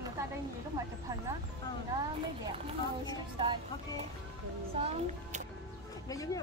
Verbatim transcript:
người ta đây thì lúc mà chụp hình đó thì nó mới đẹp, nó mới style. Ok. Xong. Bây giờ